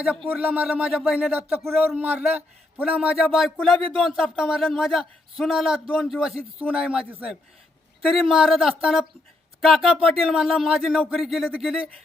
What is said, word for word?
माझ्या पोरला मारलं, माझ्या बहिणीला चकुऱ्यावर मारलं, पुन्हा माझ्या बायकोला बी दोन चापटा मारल्या, माझ्या सुनाला दोन जीवाशी सून आहे माझी साहेब. तरी मारत असताना काका पाटील म्हणला माझी नोकरी गेली तर गेली,